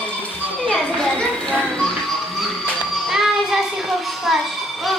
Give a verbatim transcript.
Nie, zgadza. A, zaraz tylko wstać.